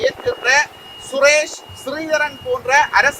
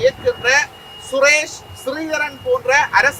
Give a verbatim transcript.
ஏற்கின்ற சுரேஷ், ஸ்ரீதரன் போன்ற அரசு